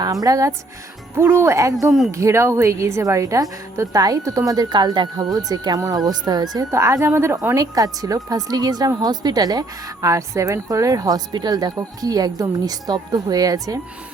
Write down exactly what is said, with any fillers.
আমড়া গাছ পুরো একদম ঘেরাও হয়ে গিয়েছে বাড়িটা, তো তাই তো তোমাদের কাল দেখাবো যে কেমন অবস্থা হয়েছে। তো আজ আমাদের অনেক কাজ ছিল। ফার্স্টলি গিয়েছিলাম হসপিটালে, আর সেভেন ফ্লোরের হসপিটাল দেখো কি একদম নিস্তব্ধ হয়ে আছে।